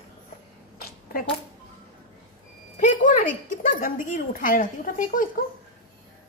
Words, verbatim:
फेंको फेंको ना रे, कितना गंदगी उठाए रहती है। उठा फेंको इसको।